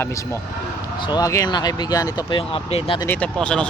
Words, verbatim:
mismo. So again mga kaibigan, ito po yung update natin dito po sa